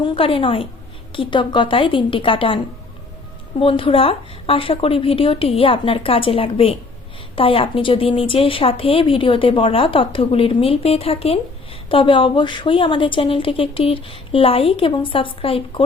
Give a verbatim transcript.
অহংকারে নয়, কৃতজ্ঞতায় দিনটি কাটান। বন্ধুরা, আশা করি ভিডিওটি আপনার কাজে লাগবে। তাই আপনি যদি নিজের সাথে ভিডিওতে বলা তথ্যগুলির মিল পেয়ে থাকেন তবে অবশ্যই আমাদের চ্যানেলটিকে একটি লাইক এবং সাবস্ক্রাইব করে